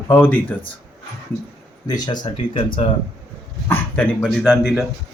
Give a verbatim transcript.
अल्पावधीतच देशासाठी त्यांचा त्यांनी बलिदान दिलं.